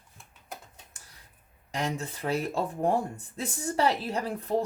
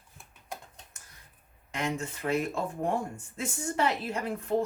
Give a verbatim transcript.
And the Three of Wands. This is about you having foresight.